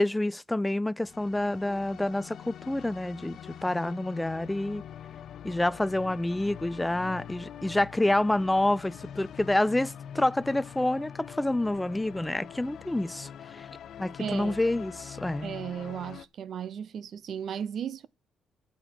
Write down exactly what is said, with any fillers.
vejo isso também uma questão da da da nossa cultura, né, de de parar no lugar e e já fazer um amigo, e já e j e já criar uma nova estrutura, porque daí às vezes tu troca telefone e acaba fazendo um novo amigo, né, aqui não tem isso. Aqui tu não É, vê isso. É. é, eu acho que é mais difícil sim, mas isso